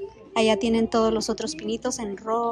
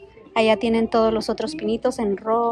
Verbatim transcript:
Allá tienen todos los otros pinitos en rojo.